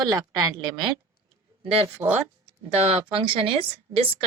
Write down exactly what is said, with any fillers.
left hand limit. Therefore, the function is discontinuous.